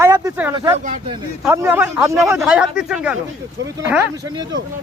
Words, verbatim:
গায়ে হাত দিচ্ছেন কেন স্যার? আপনি আমার আপনি আমার গায়ে হাত দিচ্ছেন কেন? হ্যাঁ